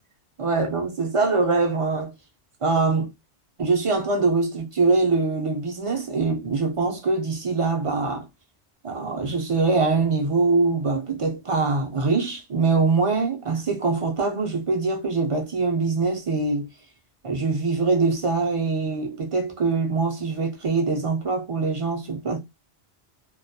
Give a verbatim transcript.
Ouais, donc c'est ça le rêve, hein. Euh, je suis en train de restructurer le, le business et je pense que d'ici là, bah, euh, je serai à un niveau, bah, peut-être pas riche, mais au moins assez confortable où je peux dire que j'ai bâti un business et je vivrai de ça et peut-être que moi aussi je vais créer des emplois pour les gens sur place.